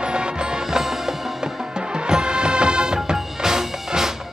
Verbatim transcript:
(no speech)